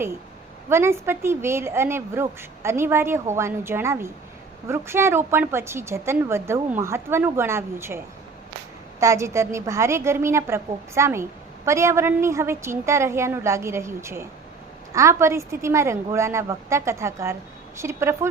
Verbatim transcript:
વનસ્પતિ, વેલ અને વૃક્ષ અનિવાર્ય હોવાનું જણાવી વૃક્ષારોપણ પછી જતન વધુ મહત્વનું ગણાવ્યું છે. તાજેતરની ભારે ગરમીના પ્રકોપ સામે પર્યાવરણની હવે ચિંતા રહ્યાનું લાગી રહ્યું છે. આ પરિસ્થિતિમાં રંગોળાના વક્તા કથાકાર શ્રી પ્રફુલ્લ